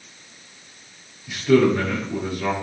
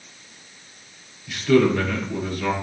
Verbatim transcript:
He stood a minute with his arms